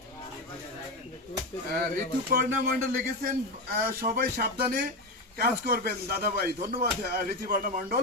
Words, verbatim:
ঋতুপর্ণা মন্ডল লিখেছেন সবাই সাবধানে কাজ করবেন দাদা ভাই। ধন্যবাদ ঋতুপর্ণা মন্ডল।